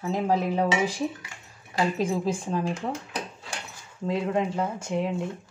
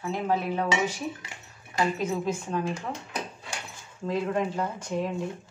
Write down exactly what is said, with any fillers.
అని మళ్ళీ ఇలా పోసి కలిపి చూపిస్తున్నా మీకు. మీరు కూడా ఇట్లా చేయండి.